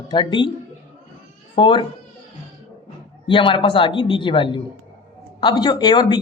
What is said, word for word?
Thirty four, ये हमारे पास आ गई बी की वैल्यू। अब जो ए और बी